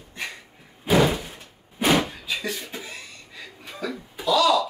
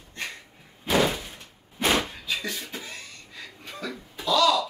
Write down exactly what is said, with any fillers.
Just Paul.